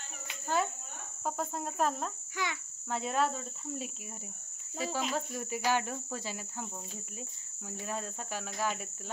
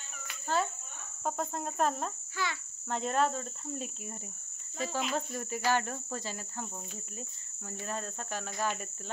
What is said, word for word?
होय पप्पा संग चालला हा माझी राधोड थांबली की घरी ते पण बसली होती गाडी पूजाने थांबवून घेतली म्हणजे राधा सकाळनं गाडीत